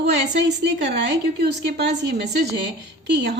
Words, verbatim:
वो ऐसा इसलिए कर रहा है क्योंकि उसके पास ये मैसेज है कि यहाँ